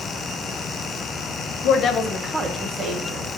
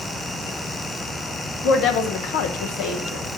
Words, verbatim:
More devils in the cottage were saying,